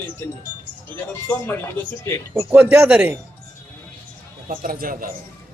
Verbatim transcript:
सोमवारी सुट्टी कोणत्या आधार आहे? पत्राच्या आधार